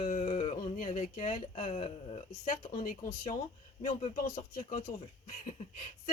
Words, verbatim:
euh, on est avec elle. Euh, certes, on est conscient, mais on ne peut pas en sortir quand on veut.